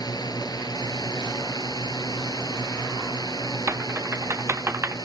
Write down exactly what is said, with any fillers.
(no speech)